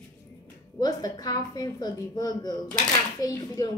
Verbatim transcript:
What's the coffin for the Virgos? Like I said, you can do